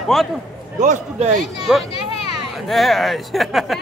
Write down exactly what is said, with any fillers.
Quanto? Dois por dez. dez reais. dez reais.